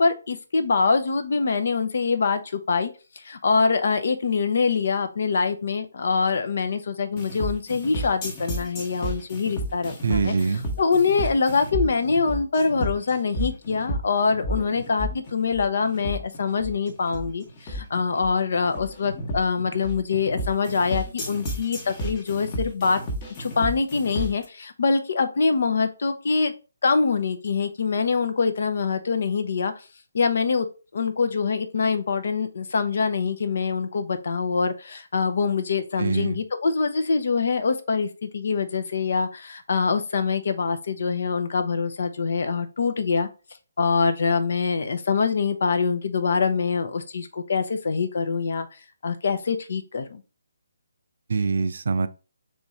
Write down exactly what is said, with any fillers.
पर इसके बावजूद भी मैंने उनसे ये बात छुपाई और अ, एक निर्णय लिया अपने लाइफ में और मैंने सोचा कि मुझे उनसे ही शादी करना है या उनसे ही रिश्ता रखना जी, है। जी। तो उन्हें लगा कि मैंने उन पर भरोसा नहीं किया और उन्होंने कहा कि तुम्हें लगा मैं समझ नहीं पाऊँगी अ, और अ, उस वक़्त अ, मतलब मुझे समझ आया कि उनकी तकलीफ़ जो है सिर्फ़ बात छुपाने की नहीं है, बल्कि अपने महत्व के कम होने की है कि मैंने उनको इतना महत्व नहीं दिया या मैंने उत उनको जो है इतना इम्पोर्टेंट समझा नहीं कि मैं उनको बताऊँ और अ, वो मुझे समझेंगी। जी, तो उस वज़ह से जो है उस परिस्थिति की वज़ह से या अ, उस समय के बाद से जो है उनका भरोसा जो है अ, टूट गया और अ, मैं समझ नहीं पा रही हूँ कि दोबारा मैं उस चीज़ को कैसे सही करूँ या अ, कैसे ठीक करूँ? जी, समझ